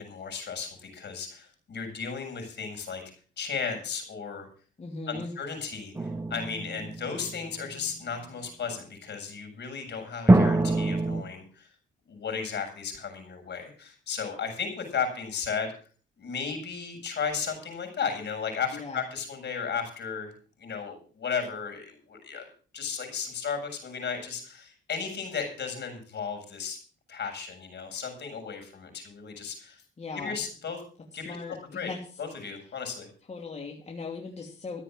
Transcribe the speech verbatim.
more stressful because you're dealing with things like chance or Mhm. uncertainty. I mean, and those things are just not the most pleasant because you really don't have a guarantee of knowing what exactly is coming your way. So I think with that being said, maybe try something like that, you know, like after Yeah. practice one day or after, you know, whatever, it would- yeah, just like some Starbucks movie night, just anything that doesn't involve this passion, you know, something away from it to really just give Yeah. yours both That's give yourself smart. a break, Yes. both of you, honestly. Totally. I know even just so